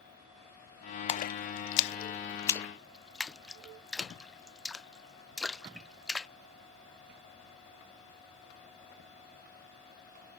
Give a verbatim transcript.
(no speech)